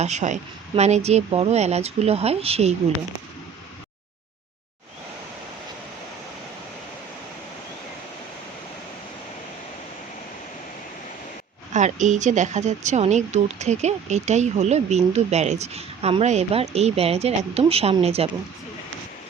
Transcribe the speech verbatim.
চাষ হয়, মানে যে বড় এলাচগুলো হয় সেইগুলো। আর এই যে দেখা যাচ্ছে অনেক দূর থেকে, এটাই হলো বিন্দু ব্যারেজ। আমরা এবার এই ব্যারেজের একদম সামনে যাব।